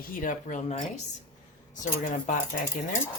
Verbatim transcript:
heat up real nice. So we're going to bop back in there.